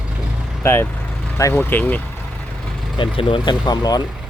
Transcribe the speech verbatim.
ใต้ใต้หัวเก๋งนี่กันชนวนกันความร้อน